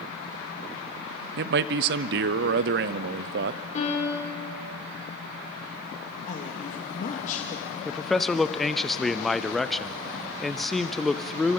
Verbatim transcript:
It might be some deer or other animal, he thought. I love you very much. The professor looked anxiously in my direction and seemed to look through